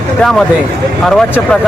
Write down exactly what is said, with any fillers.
त्यामध्ये अर्वाच्य प्रकार